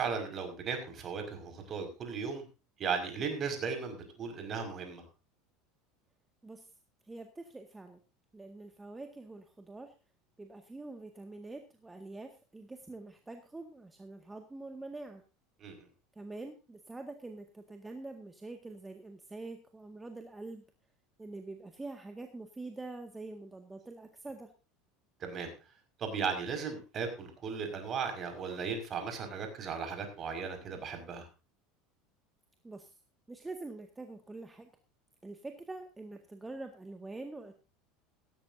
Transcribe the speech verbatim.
فعلًا لو بناكل فواكه وخضار كل يوم، يعني ليه الناس دايمًا بتقول إنها مهمة؟ بص، هي بتفرق فعلا، لأن الفواكه والخضار بيبقى فيهم فيتامينات وألياف الجسم محتاجهم عشان الهضم والمناعة. إمم، كمان بتساعدك إنك تتجنب مشاكل زي الإمساك وأمراض القلب، لأن بيبقى فيها حاجات مفيدة زي مضادات الأكسدة. تمام. طب يعني لازم آكل كل الأنواع ي والّا ينفع مثلًا أركّز على حاجات معيّنة كده باحبها؟ بص، مش لازم إنك تاكل كل حاجة، الفكرة إنك تجرب ألوان